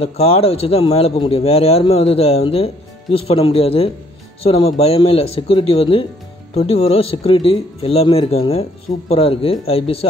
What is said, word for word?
இந்த கார்டை வச்சு தான் மேலே போக முடியும், வேறு யாருமே வந்து இதை வந்து யூஸ் பண்ண முடியாது. ஸோ நம்ம பயமே இல்லை, செக்யூரிட்டி வந்து டுவெண்ட்டி ஃபோர் ஹவர்ஸ் செக்யூரிட்டி எல்லாமே இருக்காங்க, சூப்பராக இருக்குது. ஐபிஎஸ்